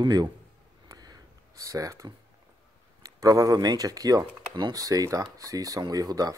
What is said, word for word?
o meu, certo? Provavelmente aqui, ó, eu não sei, tá? Se isso é um erro da